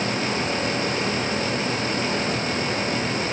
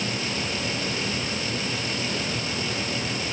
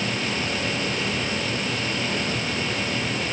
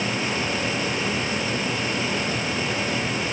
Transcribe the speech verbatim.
(no speech)